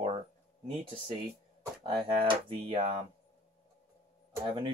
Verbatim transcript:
or need to see, I have the um, I have a new